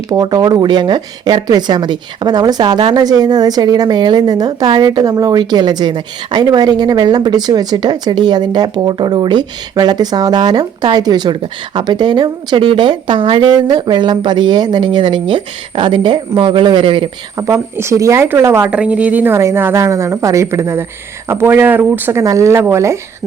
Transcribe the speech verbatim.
പോട്ടോടുകൂടി അങ്ങ് ഇറക്കി വെച്ചാൽ മതി. അപ്പോൾ നമ്മൾ സാധാരണ ചെയ്യുന്നത് ചെടിയുടെ മേളിൽ നിന്ന് താഴോട്ട് നമ്മൾ ഒഴിക്കുകയല്ല ചെയ്യുന്നത്. അതിന് പകരം ഇങ്ങനെ വെള്ളം പിടിച്ചു വെച്ചിട്ട് ചെടി അതിൻ്റെ പോട്ടോടുകൂടി വെള്ളത്തിൽ സാവധാനം താഴ്ത്തി വെച്ച് കൊടുക്കുക. അപ്പോഴത്തേനും ചെടിയുടെ താഴെ നിന്ന് വെള്ളം പതിയെ നനഞ്ഞ് നനഞ്ഞ് അതിൻ്റെ മുകൾ വരെ വരും. അപ്പം ശരിയായിട്ടുള്ള വാട്ടറിങ് രീതി എന്ന് പറയുന്നത് അതാണെന്നാണ് പറയപ്പെടുന്നത്. അപ്പോൾ റൂട്ട്സൊക്കെ നല്ല പോലെ